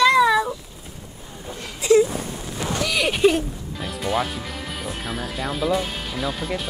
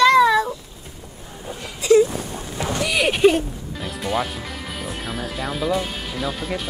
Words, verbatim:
go. Thanks for watching. Throw a comment down below, and don't forget to